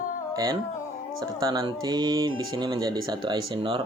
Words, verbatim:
N serta nanti di sini menjadi satu I C N O R